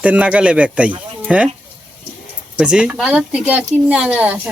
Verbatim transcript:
তেন নাগালে ব্যাগ তাই হ্যাঁ বুঝি বাজার থেকে কিনে আনা